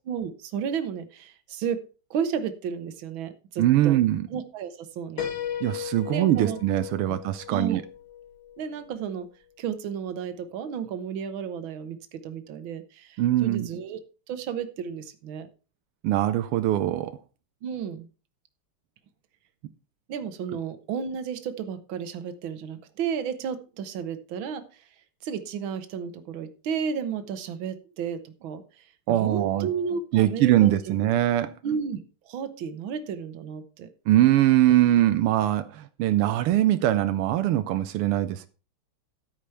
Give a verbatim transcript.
うん、それでもね、すっごい喋ってるんですよね、ずうーっと。ん。仲良さそうに。いや、すで、ごいこのですね、それは確かに。はい。で、なんかその共通の話題とか、なんか盛り上がる話題を見つけたみたいで、うーそれでずん。っと喋ってるんですよね。なるほど。うん。でもその、おんなじ人とばっかり喋ってるんじゃなくて、で、ちょっと喋ったら、次違う人のところ行って、で、また喋ってとか、いやほんああ、とになんかアできメリカ人るんですね。うん、パーティー慣れてるんだなって。うーん、まあ、ね、慣れみたいなのもあるのかもしれないです。